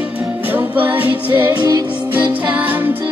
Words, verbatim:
Nobody takes the time to